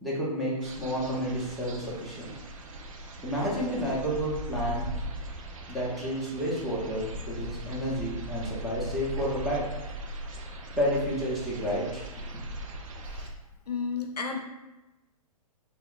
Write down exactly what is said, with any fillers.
They could make small communities self-sufficient. Imagine a neighborhood plant that treats wastewater, produces energy, and supplies safe water back. Very futuristic, right? Mm, and